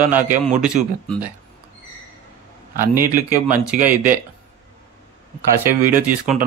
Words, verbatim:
నాకేం ముడ్డు చూపిస్తుంది. అన్నిటికీ మంచిగా ఇదే. కాసేపు వీడియో తీసుకుంటాను.